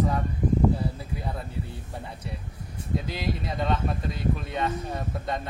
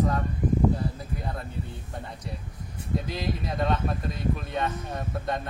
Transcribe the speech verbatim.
Islam uh, Negeri Araniri, Banda Aceh. Jadi ini adalah materi kuliah uh, perdana